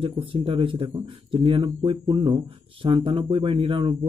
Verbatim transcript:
যে কোশ্চেনটা রয়েছে দেখো যে নিরানব্বই পূর্ণ সাতানব্বই বাই নিরানব্বই